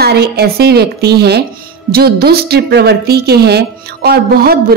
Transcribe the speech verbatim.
सारे ऐसे व्यक्ति हैं जो दुष्ट प्रवृत्ति के हैं और बहुत बुरे